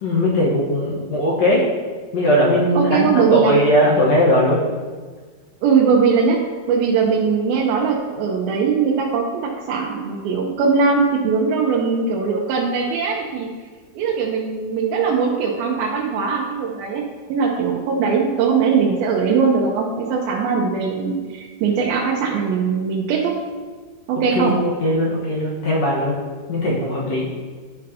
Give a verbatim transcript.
Ừm, mình thấy cũng cũng cũng ô mình ở đó mình Ok không? ăn Bởi vì là tối à, tối ngày ở đó luôn. ừ bởi vì là nhá, bởi vì là mình nghe nói là ở đấy người ta có cái đặc sản kiểu cơm lam thịt nướng rau rừng kiểu rượu cần này kia ấy. Thì ý là kiểu mình mình rất là muốn kiểu khám phá văn hóa ở khu vực đấy ấy. Nên là kiểu hôm đấy tối hôm đấy thì mình sẽ ở đấy luôn được không? Thì sau sáng mai mình về mình, mình check out khách sạn thì mình mình kết thúc, ok Ok không? ok luôn, ok luôn, theo bạn luôn, mình thấy cũng hợp lý.